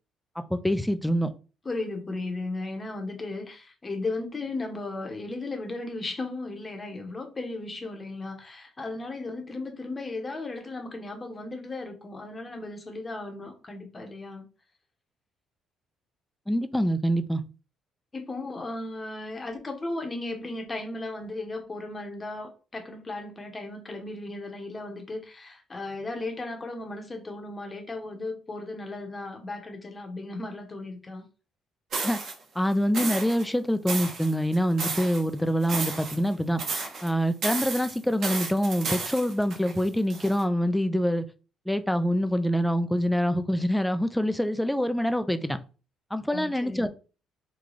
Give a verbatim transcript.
அப்ப பேசிட்டு இருந்தோம். புரியுது, புரியுதுங்க. ஏன்னா வந்துட்டு, இது வந்து நம்ப எளிதில விட வேண்டிய விஷயமும் இல்ல. ஏன்னா எவ்ளோ பெரிய விஷயம் இல்லைங்களா? அதனால இது வந்து திரும்ப திரும்ப ஏதாவது ஒரு இடத்துல நமக்கு ஞாபகம் வந்துட்டு தான் இருக்கும். அதனால நம்ம இத சொல்லி தான் ஆகணும். கண்டிப்பா இல்லையா? கண்டிப்பாங்க, கண்டிப்பா. இப்போ அ அதுக்கப்புறம் நீங்க எப்படிங்க டைம்லாம் வந்து எங்கேயோ போற மாரி இருந்தா, டக்குனு பிளான் பண்ணி டைமுக்கு கிளம்பிருவீங்க தானே? இல்ல வந்துட்டு அ ஏதாவது லேட் ஆனா கூட உங்க மனசுல தோணுமா? லேட்டா போது போறது நல்லது தான். பேக் அடிச்சிடலாம் அப்படிங்கிற மாரிலாம் தோணியிருக்கா? அது வந்து நெறைய விஷயத்துல தோணியிருக்குங்க. ஏன்னா வந்துட்டு ஒரு தடவலாம் வந்து பார்த்தீங்கன்னா, இப்படிதான் அ கிளம்புறதுனா சீக்கிரம் கிளம்பிட்டோம். பெட்ரோல் பங்க்ல போயிட்டு நிக்கிறோம். அவன் வந்து இது வ லேட் ஆகும். இன்னும் கொஞ்சம் நேரம் ஆகும், கொஞ்சம் நேரம் ஆகும், கொஞ்சம் நேரம் ஆகும் சொல்லி, சொல்லி, சொல்லி ஒரு மணி நேரம் பேத்திட்டான். ஓ! அப்போலாம் நெனச்சு சரிங்க.